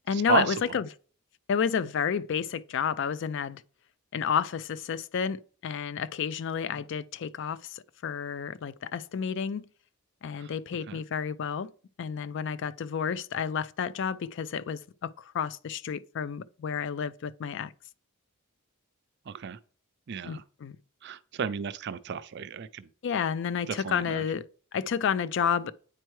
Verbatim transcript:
And It's no, it was like a possible. v it was a very basic job. I was an ad an office assistant, and occasionally I did takeoffs for, like, the estimating, and they paid Okay. me very well. And then when I got divorced, I left that job because it was across the street from where I lived with my ex. Okay. Yeah. Mhm. So, I mean, that's kinda tough. I I can Yeah, and then I took definitely on a imagine. I took on a job